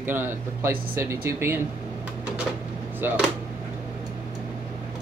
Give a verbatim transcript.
Gonna replace the seventy-two pin. So